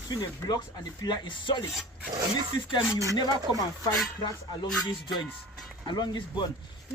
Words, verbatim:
between the blocks and the pillar is solid. In this system, you never come and find cracks along these joints, along this bond.